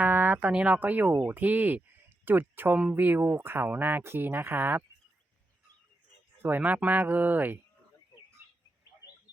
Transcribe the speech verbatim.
ครับตอนนี้เราก็อยู่ที่จุดชมวิวเขานาคีนะครับสวยมากๆเลย